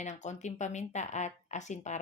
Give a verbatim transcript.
ng konting paminta at asin para